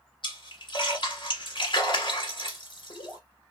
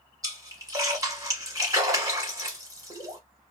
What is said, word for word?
(no speech)